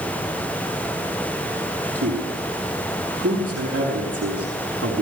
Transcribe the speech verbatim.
Two, proofs and evidences